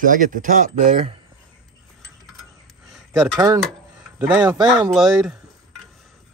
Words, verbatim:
till I get the top there. Got to turn the damn fan blade